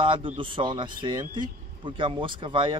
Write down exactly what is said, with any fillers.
lado do sol nascente, porque a mosca vai